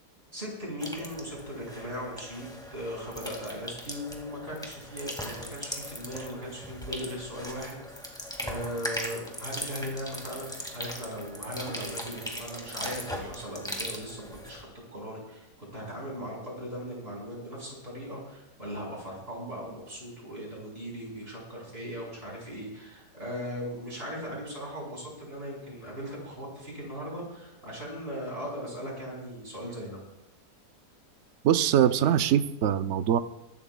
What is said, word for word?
سبت الميتنج وسبت الاجتماع ومشيت، فبدات اجازتي وما كانش فيه ما كانش فيه في دماغي ما كانش فيه في بالي غير سؤال واحد، هل الشهر ده فعلا هيطلع لو انا لو انا مش عارف اللي حصل قبل كده ولسه ما كنتش خدت القرار، كنت هتعامل مع القدر ده من المعلومات بنفس الطريقه ولا هبقى فرحان بقى ومبسوط وايه ده مديري وبيشكر فيا ومش عارف ايه. آه مش عارف يعني بصراحه، واتبسطت ان انا يمكن قابلتك وخبطت فيك النهارده عشان اقدر اسالك يعني سؤال زي ده. بص بصراحة الشريف موضوع